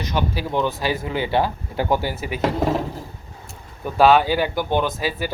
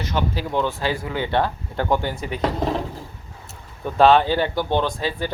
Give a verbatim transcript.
সব থেকে বড় সাইজ হলো এটা। এটা কত ইঞ্চি দেখি তো, দা এর একদম বড় সাইজ যেটা